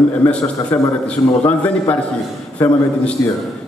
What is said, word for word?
μέσα στα θέματα της Συνόδου, αν δεν υπάρχει θέμα με την νηστεία.